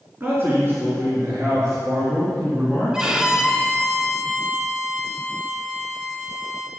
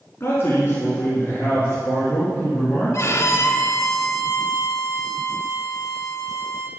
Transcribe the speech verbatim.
That's a useful thing to have, Spargo, he remarked.